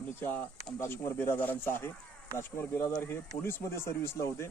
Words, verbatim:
आमदार राजकुमार बिरादारांचा आहे. राजकुमार बिरादार हे पोलीसमध्ये सर्व्हिसला होते